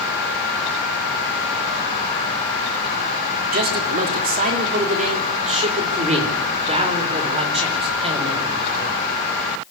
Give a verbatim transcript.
Just at the most exciting point of the day, ship with Kareem, Darren reported about Chuck's Hell